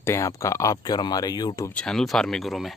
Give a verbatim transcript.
हैं आपका आपके और हमारे यूट्यूब चैनल फार्मिंग गुरु में।